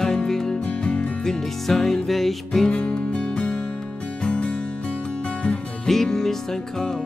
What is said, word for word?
sein will, will nicht sein, wer ich bin. Mein Leben ist ein Chaos.